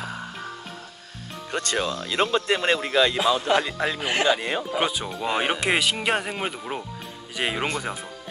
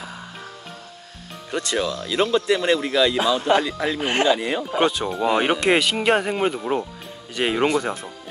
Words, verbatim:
그렇죠. 이런 것 때문에 우리가 이 마운트 할림이 오는 거 아니에요? 그렇죠. 와, 네. 이렇게 신기한 생물도 보러 이제 이런 곳에 와서